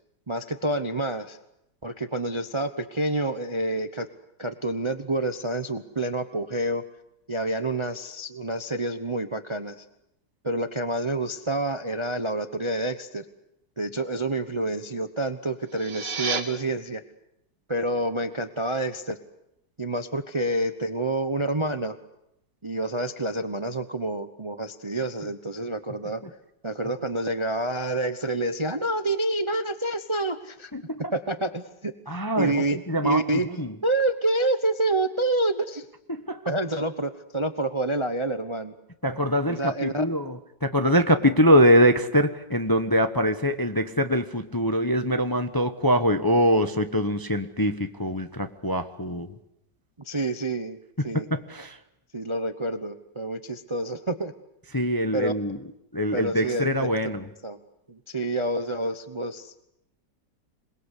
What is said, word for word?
más que todo animadas, porque cuando yo estaba pequeño, eh, Ca- Cartoon Network estaba en su pleno apogeo y habían unas, unas series muy bacanas, pero la que más me gustaba era el laboratorio de Dexter. De hecho, eso me influenció tanto que terminé estudiando ciencia, pero me encantaba Dexter, y más porque tengo una hermana y vos sabes que las hermanas son como, como fastidiosas, entonces me acordaba, me acuerdo cuando llegaba Dexter y le decía, no, Dini, no hagas eso. Ah, Y ¿verdad que se Vivi, y llamaba Vivi, Vivi? ¡ay, qué es ese botón! Solo por, solo por joderle la vida al hermano. ¿Te acordás del Esa, esa, capítulo? ¿Te acordás del capítulo de Dexter en donde aparece el Dexter del futuro y es mero man todo cuajo y oh, soy todo un científico ultra cuajo? sí, sí, sí, sí, lo recuerdo, fue muy chistoso. Sí, el, Pero, el, el, el pero sí, Dexter de era Dexter me bueno. gustaba. Sí, a vos, a vos, vos